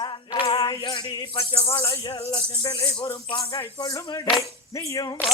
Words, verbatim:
அடி பச்சை வளையல்ல செம்பலை வரும் பாங்காய் கொள்ளுமடை நீயும்